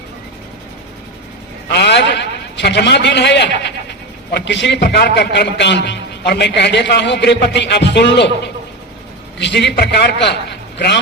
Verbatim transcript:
आज छठवां दिन है और किसी भी प्रकार का कर्मकांड, और मैं कह देता हूं गृहपति आप सुन लो, किसी भी प्रकार का ग्राम